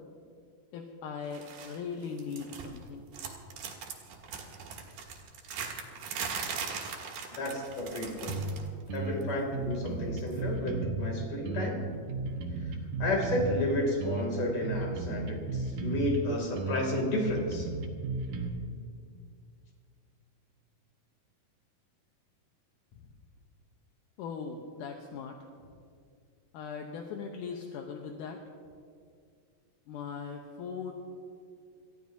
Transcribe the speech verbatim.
if I really need something. That's the big one. I've been trying to do something similar with my screen time. I have set limits on certain apps and it's made a surprising difference. Oh, that's smart. I definitely struggle with that. My phone